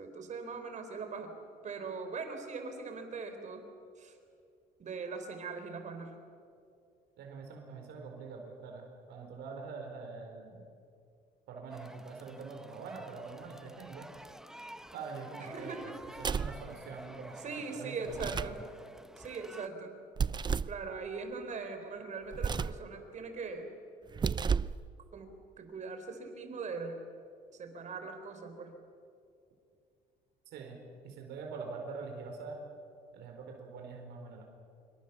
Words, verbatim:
Entonces más o menos así es la paja. Pero bueno, sí, es básicamente esto de las señales y las bandas. Es que a mí se me, a mí se me complica, porque claro, cuando tú lo hablas de, de por lo menos en un caso de bueno, pero por lo menos ¿sabes? Sí, sí, exacto. Sí, exacto. Claro, ahí es donde pues, realmente la persona tiene que como que cuidarse a sí mismo de separar las cosas, pues. Sí, y siento que por la parte religiosa, el ejemplo que tú ponías es más o menos